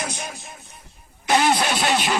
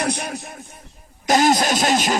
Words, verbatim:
He's a